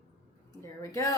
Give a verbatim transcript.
There we go.